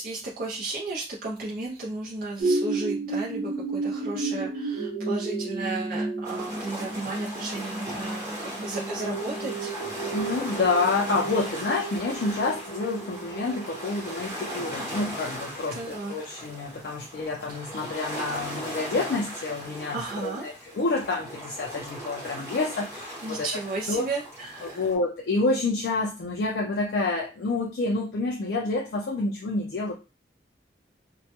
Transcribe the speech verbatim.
Есть такое ощущение, что комплименты нужно заслужить, да, либо какое-то хорошее положительное, а, не знаю, внимание, отношение нужно как бы за заработать. Ну да. А, вот, ты знаешь, мне очень часто делают комплименты по поводу моей фигуры. Ну, как бы просто Так. очень, э, потому что я там, несмотря на многодетность, э, у меня Ага. стройная фигура, там пятьдесят один килограмм веса, вот это Ничего всё. себе. Вот. И очень часто, ну я как бы такая, ну окей, ну понимаешь, ну я для этого особо ничего не делаю.